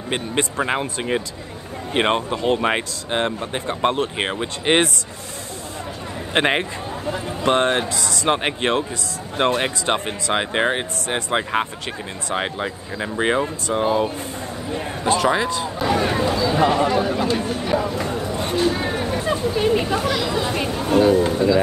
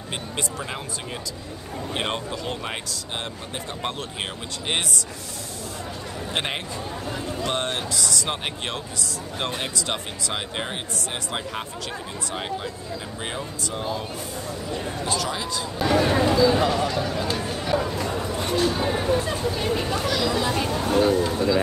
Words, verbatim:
been mispronouncing it, you know, the whole night. Um, but they've got balut here, which is an egg, but it's not egg yolk. It's no egg stuff inside there. It's there's like half a chicken inside, like an embryo. So let's try it. Oh, look at that.